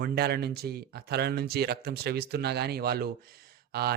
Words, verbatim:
మొండాల నుంచి, ఆ తల నుంచి రక్తం స్రవిస్తున్నా గానీ వాళ్ళు ఆహ్